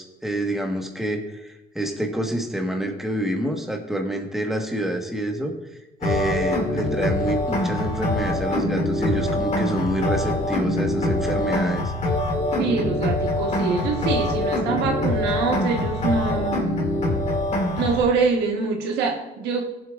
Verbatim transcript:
eh, digamos que este ecosistema en el que vivimos actualmente, las ciudades y eso, eh, le trae muy, muchas enfermedades a los gatos y ellos como que son muy receptivos a esas enfermedades. Sí, los gaticos, sí, ellos sí, si no están vacunados, ellos no, no sobreviven mucho. O sea, yo